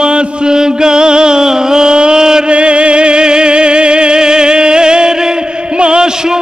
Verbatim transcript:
মাসগারের মাসু